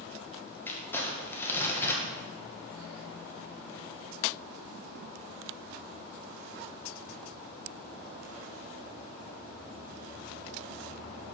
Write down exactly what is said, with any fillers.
(no speech)